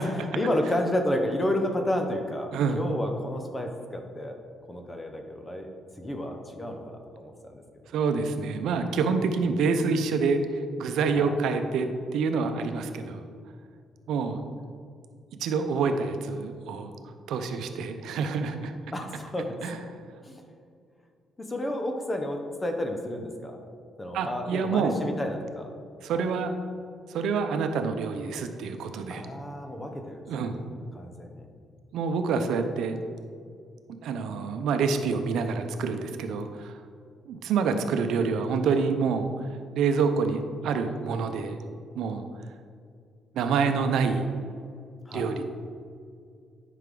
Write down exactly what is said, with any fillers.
今の感じだとなんかいろいろなパターンというか、今日うん。はこのスパイス使ってこのカレーだけど、来次は違うのかなとか思ってたんですけど。そうですね。まあ、基本的にベース一緒で具材を変えてっていうのはありますけど、もう一度覚えたやつを踏襲して。あ、そうなんですね。で、それを奥さんにお伝えたりもするんですか？その、あ、あ、いや、なんか真似してみもたいなとか。う、それはそれはあなたの料理ですっていうことで。ああ、もう分けてるんですね、うん。完全に。もう僕はそうやって、あの、まあ、レシピを見ながら作るんですけど、妻が作る料理はほんとにもう冷蔵庫にあるもので、もう名前のない料理。はい。